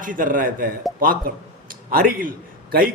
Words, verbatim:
காட்சி தர்ற பார்க்கணும். அருகில் கை